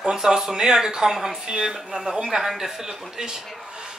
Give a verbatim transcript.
uns auch so näher gekommen, haben viel miteinander rumgehangen, der Philipp und ich.